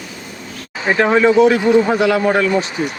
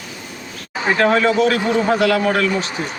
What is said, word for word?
এটা হলো গৌরীপুর উপজেলা মডেল মসজিদ।